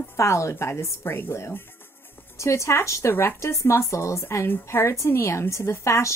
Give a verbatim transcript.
followed by the spray glue. To attach the rectus muscles and peritoneum to the fascia